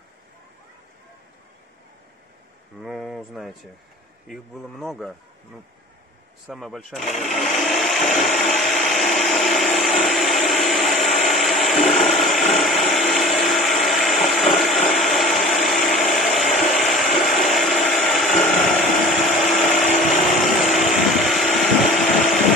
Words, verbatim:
Ну, знаете, их было много. Ну, самая большая, наверное...